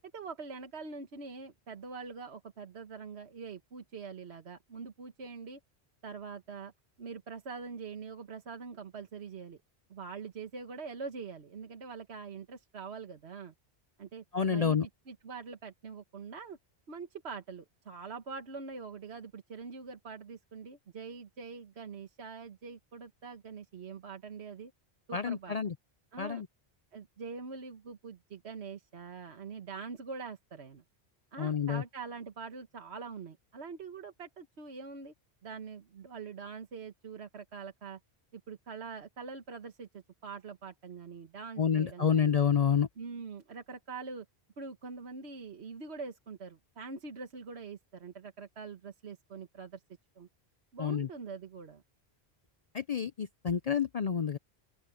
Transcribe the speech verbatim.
అయితే ఒకళ్ళు ఎనకాల నుంచుని పెద్దవాళ్ళుగా ఒక పెద్ద తరంగా "ఏయ్! పూజ చేయాలి ఇలాగా. ముందు పూజ చేయండి. తర్వాత మీరు ప్రసాదం చేయండి. ఒక ప్రసాదం కంపల్సరీ చేయాలి." వాళ్ళు చేసేవి కూడా ఎలో చేయాలి. ఎందుకంటే వాళ్ళకి ఆ ఇంట్రెస్ట్ రావాలి గదా! అంటే అవునండి. మరీ అవును. పిచ్చి పిచ్చి పాటలు పెట్టనివ్వకుండా మంచి పాటలు. చాలా పాటలున్నాయి. ఒకటి కాదు. ఇప్పుడు 'చిరంజీవి' గారి పాట తీసుకోండి. 'జై జై గణేష జై కొడతా గణేష్' ఏం పాటండి అది. సూపర్ పాడండి. పాట. పాడండి. ఆ! పాడండి. జయములివ్వు బుజ్జి గణేష అని డాన్స్ గూడా ఏస్తారాయన. ఆ! అవునండి. అవును. కాబట్టి అలాంటి పాటలు చాలా ఉన్నాయి. అలాంటివి గూడా పెట్టొచ్చు ఏముంది? దాన్ని వాళ్ళు డాన్స్ ఎయొచ్చు. రకరకాల క ఇప్పుడు కళ కళలు ప్రదర్శించొచ్చు. పాటలు పాడటం గాని, డాన్స్ అవునండి. వేయడం గాని. అవునండి. అవును. అవును. హ్మ్. రకరకాలు ఇప్పుడు కొంతమంది ఇది గూడా యేసుకుంటారు. ఫ్యాన్సీ డ్రెస్సులు గూడా ఏయిస్తారు. అంటే రకరకాల డ్రెస్సులేసుకొని ప్రదర్శించడం. అవునండి. బావుంటుంది అది గూడా. అయితే ఈ సంక్రాంతి పండుగ ఉంది కదా!